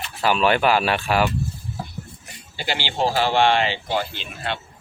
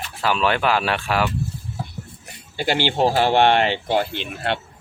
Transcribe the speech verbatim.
สามร้อยบาทนะครับแล้วก็มีโพฮาวายก่อหินครับ